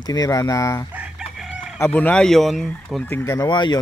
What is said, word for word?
tinira na abonayon, konting kanawayon.